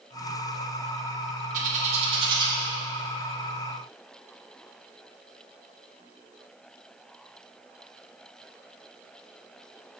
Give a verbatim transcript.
(no speech)